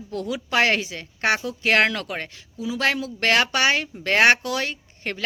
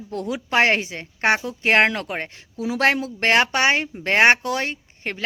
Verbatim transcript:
বহুত পাই আহিছে, কাকো কেয়াৰ নকৰে। কোনোবাই মোক বেয়া পায়, বেয়া কয়, সেইবিলাক